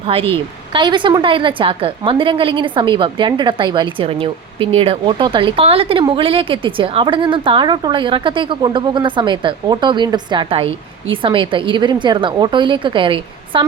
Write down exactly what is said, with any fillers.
ഭാര്യയും. കൈവശമുണ്ടായിരുന്ന ചാക്ക് മന്ദിരങ്കലിങ്ങിന് സമീപം രണ്ടിടത്തായി വലിച്ചെറിഞ്ഞു. പിന്നീട് ഓട്ടോ തള്ളി പാലത്തിന് മുകളിലേക്ക് എത്തിച്ച് അവിടെ നിന്നും താഴോട്ടുള്ള ഇറക്കത്തേക്ക് കൊണ്ടുപോകുന്ന സമയത്ത് ഓട്ടോ വീണ്ടും സ്റ്റാർട്ടായി. ഈ സമയത്ത് ഇരുവരും ചേർന്ന് ഓട്ടോയിലേക്ക് കയറി